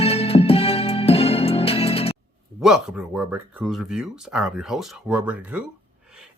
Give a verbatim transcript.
Welcome to World Breaking Cool's Reviews. I'm your host, World Breaking Cool.